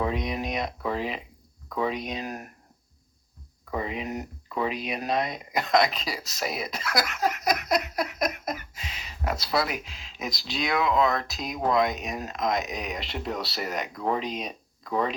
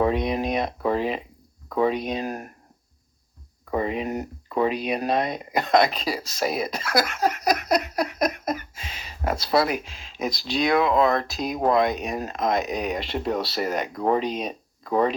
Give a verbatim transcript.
Gordiania, Gordian, Gordian, Gordian, Gordianite. I can't say it. That's funny. It's G O R T Y N I A. I should be able to say that. Gordian, Gordian.